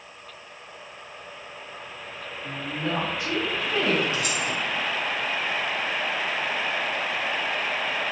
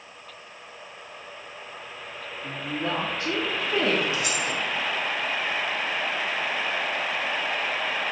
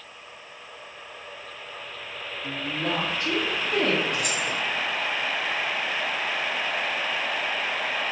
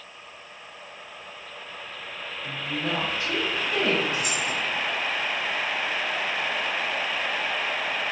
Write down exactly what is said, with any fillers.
Naughty thing.